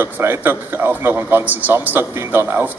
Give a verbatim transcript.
Freitag auch noch einen ganzen Samstag, den dann auf